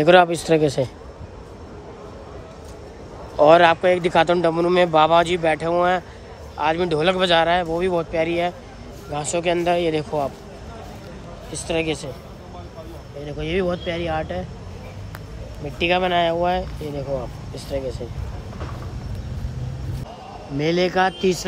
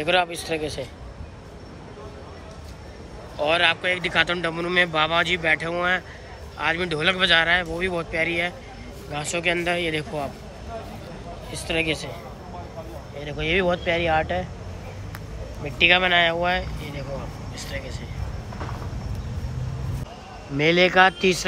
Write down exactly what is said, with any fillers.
देखो आप इस तरीके से। और आपको एक दिखाता हूँ, डमरू में बाबा जी बैठे हुए हैं, आदमी ढोलक बजा रहा है, वो भी बहुत प्यारी है घासों के अंदर। ये देखो आप इस तरीके से, ये देखो ये भी बहुत प्यारी आर्ट है, मिट्टी का बनाया हुआ है। ये देखो आप इस तरीके से। मेले का तीसरा